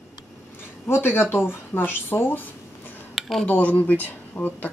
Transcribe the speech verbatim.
Вот и готов наш соус. Он должен быть вот так,